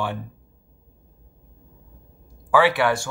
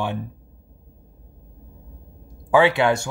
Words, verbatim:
Alright guys,